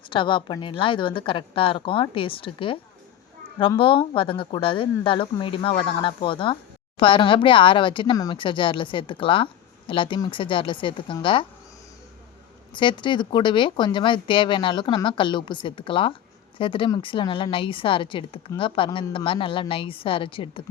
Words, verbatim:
Stove off பண்ணிடலாம். இது வந்து கரெக்டாக இருக்கும் டேஸ்ட்டுக்கு. ரொம்பவும் வதங்கக்கூடாது, இந்த அளவுக்கு மீடியமாக வதங்கினா போதும். பாருங்கள், இப்படி ஆற வச்சுட்டு நம்ம மிக்சர் ஜாரில் சேர்த்துக்கலாம். எல்லாத்தையும் மிக்சர் ஜாரில் சேர்த்துக்கோங்க. சேர்த்துட்டு இது கூடவே கொஞ்சமாக இது தேவையான அளவுக்கு நம்ம கல் உப்பு சேர்த்துக்கலாம். சேர்த்துட்டு மிக்சியில் நல்லா நைஸாக அரைச்சி எடுத்துக்கோங்க. பாருங்கள், இந்த மாதிரி நல்லா நைஸாக அரைச்சி எடுத்துக்கோங்க.